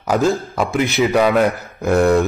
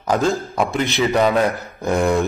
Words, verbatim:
அது அப்ரிஷியேட் ஆன